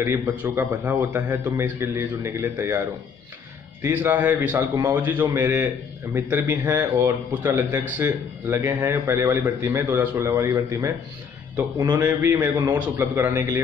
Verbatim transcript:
गरीब बच्चों का भला होता है तो मैं इसके लिए जुड़ने के लिए तैयार हूँ। तीसरा है विशाल कुमाऊं जी, जो मेरे मित्र भी हैं और पुस्तकालय अध्यक्ष लगे हैं पहले वाली भर्ती में, दो हज़ार सोलह वाली भर्ती में, तो उन्होंने भी मेरे को नोट्स उपलब्ध कराने के लिए